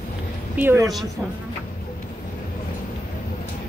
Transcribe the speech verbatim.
Pure, Pure chiffon.